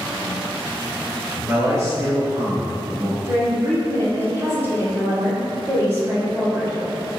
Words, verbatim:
While I still hung the moment. During group within the capacity interval, please bring forward.